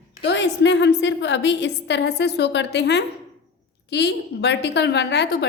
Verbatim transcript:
तो इसमें हम सिर्फ अभी इस तरह से शो करते हैं कि वर्टिकल बन रहा है, तो